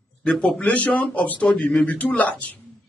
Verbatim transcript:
the population of study may be too large